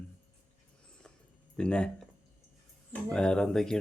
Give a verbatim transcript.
പിന്നെ വേറെ എന്തൊക്കെയാണ്?